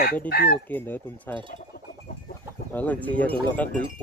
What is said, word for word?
Bé đi đi ok nữa tuần sai ở lần chia ra tụi nó các quý